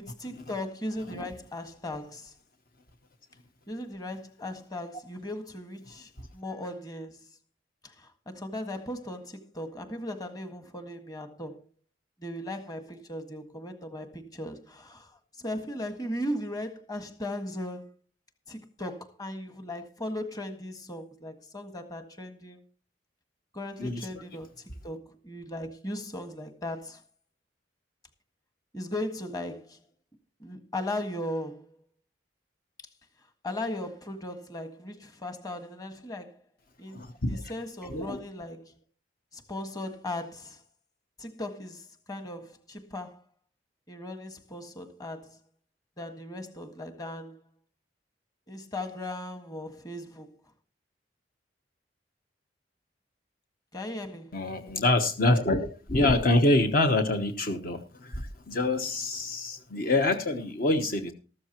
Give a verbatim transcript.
with TikTok, using the right hashtags, using the right hashtags, you'll be able to reach more audience. Like sometimes I post on TikTok and people that are not even following me at all, they will like my pictures, they will comment on my pictures. So I feel like if you use the right hashtags on TikTok and you like follow trendy songs, like songs that are trending, currently Yes. trending on TikTok, you like use songs like that, it's going to like allow your allow your products like reach faster audience. And I feel like in the sense of running like sponsored ads, TikTok is kind of cheaper in running sponsored ads than the rest of like than Instagram or Facebook. Can you hear me? Mm, that's that's yeah, I can hear you. That's actually true though. Just the eh, actually what you said is